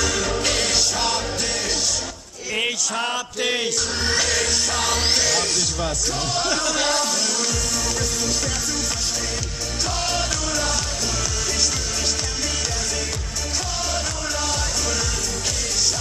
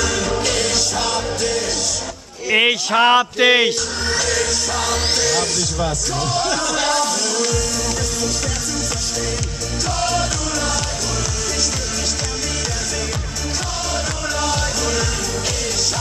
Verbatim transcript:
Ich hab dich. Ich hab dich. Ich hab dich. Hab dich was. Du bist so schwer zu verstehen. Ich will dich gern wiedersehen.